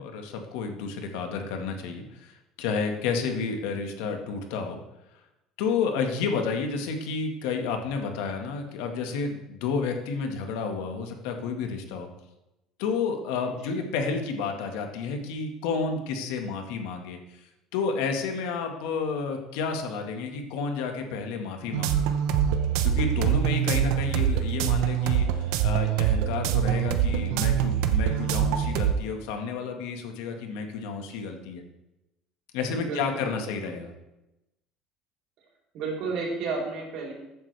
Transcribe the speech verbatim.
और सबको एक-दूसरे का आदर करना चाहिए, चाहे कैसे भी अ, रिश्ता टूटता हो। तो अ, ये बताइए जैसे कि कई आपने बताया ना कि अब जैसे दो व्यक्ति में झगड़ा हुआ, हो सकता है कोई भी रिश्ता हो। तो अ, जो ये पहल की बात आ जाती है कि कौन किससे माफ़ी माँगे। तो ऐसे में आप अ, क्या सलाह देंगे कि कौन जाके पहले माफ़ी माँगे? क्योंकि दोनों में ही कहीं न कहीं ये ये मान लें कि अ, अहंकार तो रहेगा कि मैं क्यों मैं क्यों जाऊँ उसकी गलती है और सामने वाला भी यही सोचेगा कि मैं क्यों जाऊँ उसकी गलती है। ऐसे में क्या बिल्कुल, करना सही रहेगा? बिल्कुल देखिए आपने पहली